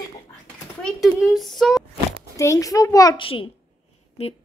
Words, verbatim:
Activate the new song. Thanks for watching.